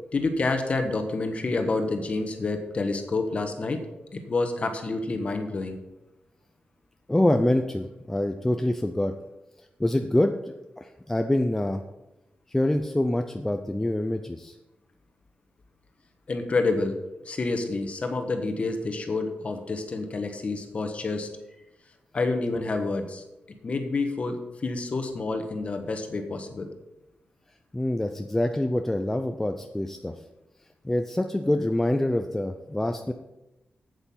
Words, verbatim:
Did you catch that documentary about the James Webb Telescope last night? It was absolutely mind blowing. Oh, I meant to. I totally forgot. Was it good? I've been uh, hearing so much about the new images. Incredible. Seriously, some of the details they showed of distant galaxies was just. I don't even have words. It made me feel, feel so small in the best way possible. Mm, that's exactly what I love about space stuff. It's such a good reminder of the vastness.